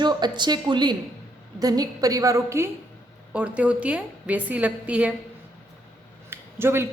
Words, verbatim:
जो अच्छे कुलीन धनिक परिवारों की औरतें होती है वैसी लगती है, जो बिल्कुल